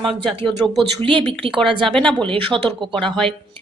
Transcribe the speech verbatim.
তামাক জাতীয় দ্রব্য ঝুলিয়ে বিক্রি করা যাবে না বলে সতর্ক করা হয়।